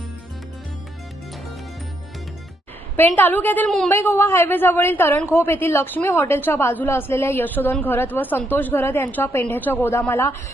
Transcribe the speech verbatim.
पेण तालुक्यातील मुंबई गोवा हायवे जवळील तरणखोप येथील लक्ष्मी हॉटेलच्या बाजूला असलेल्या यशोधन घरत व संतोष घरत यांच्या पेंढ्याच्या गोदामाला